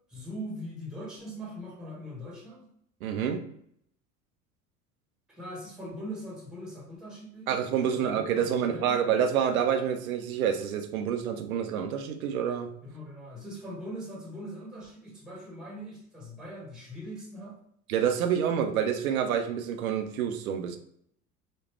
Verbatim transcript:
so wie die Deutschen es machen, macht man halt nur in Deutschland. Mhm. Klar, es ist von Bundesland zu Bundesland unterschiedlich. Ach, das ist von Bundesland, okay, das war meine Frage, weil das war, da war ich mir jetzt nicht sicher, ist das jetzt von Bundesland zu Bundesland unterschiedlich, oder? Ja, genau, es ist von Bundesland zu Bundesland unterschiedlich. Zum Beispiel meine ich, dass Bayern die schwierigsten hat. Ja, das habe ich auch mal, weil deswegen war ich ein bisschen confused, so ein bisschen.